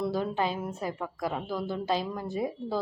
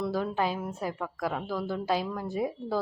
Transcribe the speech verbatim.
दोन दोन टाइम स्वयंपाक करा. दोन दोन टाइम म्हणजे दोन